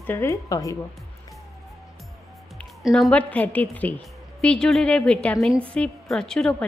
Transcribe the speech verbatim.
रहिबो। Number thirty three पिजुली रे vitamin C प्रचुर